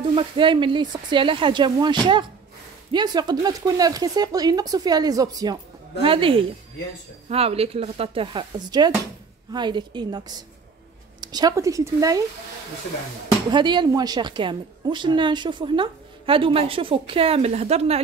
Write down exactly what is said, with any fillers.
هادوما دائما اللي يسقسي على حاجه موان شير بيان سور قد ما تكون رخيصه ينقصوا فيها لي زوبسيون. هذه هي بيان سور. ها وليك الغطاء تاعها زجاج، هاي ليك اينوكس. شحال قلت لك ثلاث ملايين وهذه هي الموان شير كامل. واش نشوفوا هنا هادوما شوفوا كامل هضرنا